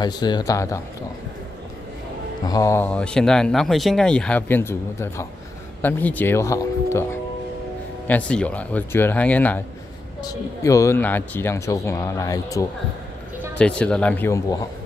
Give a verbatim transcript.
还是大道，然后现在南回线应该也还有变组在跑，蓝皮节有好，对吧？应该是有了，我觉得他应该拿又拿几辆修复然后来做这次的蓝皮文博好。